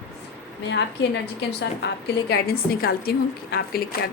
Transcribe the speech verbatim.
मैं आपकी एनर्जी के अनुसार आपके लिए गाइडेंस निकालती हूँ कि आपके लिए क्या